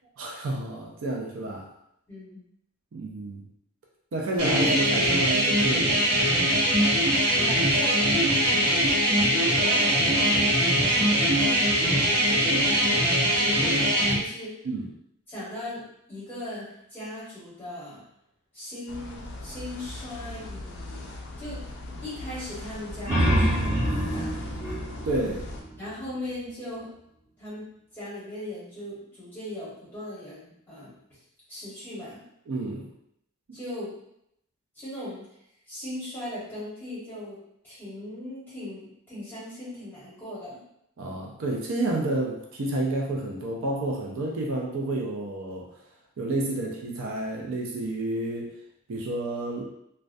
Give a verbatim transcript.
哦，这样的是吧？嗯，那看起来还是有改善的空间的。嗯。一开始他们家就是很大，对。然后后面就他们家里面的人就逐渐有不断的人呃死去嘛，嗯。就就那种兴衰的更替，就挺挺挺伤心，挺难过的。啊，对，这样的题材应该会很多，包括很多地方都会有有类似的题材，类似于比如说。